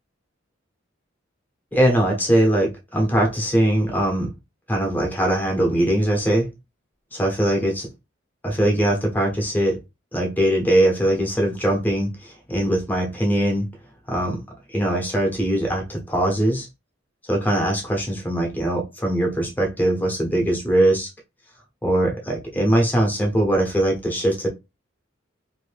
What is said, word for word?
Yeah, no, I'd say like I'm practicing um kind of like how to handle meetings, I say. So I feel like it's I feel like you have to practice it like day to day. I feel like instead of jumping in with my opinion, um, you know, I started to use active pauses. So I kind of ask questions from like, you know, from your perspective, what's the biggest risk? Or like it might sound simple, but I feel like the shift to